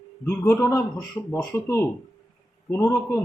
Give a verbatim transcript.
দুর্ঘটনা বশত কোনোরকম